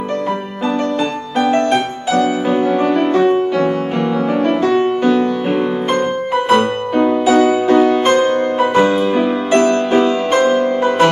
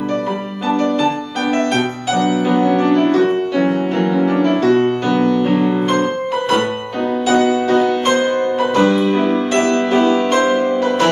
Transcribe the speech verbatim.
(no speech)